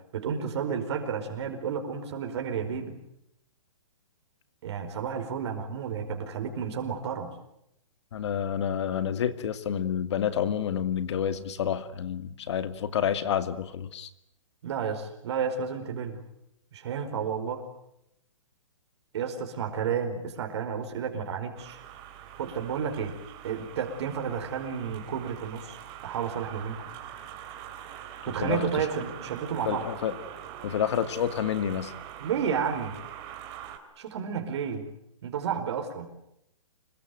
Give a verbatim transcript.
بتقوم تصلي الفجر عشان هي بتقول لك قوم تصلي الفجر يا بيبي. يعني صباح الفل يا محمود، هي كانت بتخليك انسان محترم. انا انا انا زهقت يا اسطى من البنات عموما ومن الجواز بصراحه، يعني مش عارف، بفكر اعيش اعزب وخلاص. لا يا اسطى، لا يا اسطى، لازم تبله. مش هينفع والله. يا اسطى اسمع كلام، اسمع كلام، ابوس ايدك ما تعاندش. خد، طب بقول لك ايه، انت تنفع تدخلني كوبري في النص احاول اصالح ما بينكم؟ انتوا وفي الاخر اتخانقتوا طيب، تشك... شد- شديتوا مع بعض؟ وفي... وفي الاخر تشقطها مني مثلا. ليه يا عم؟ شوطها منك ليه؟ انت صاحبي اصلا.